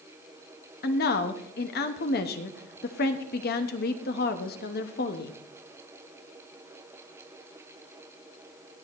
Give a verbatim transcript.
And now, in ample measure, the French began to reap the harvest of their folly.